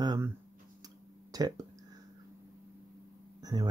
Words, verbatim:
um, tip. Anyway.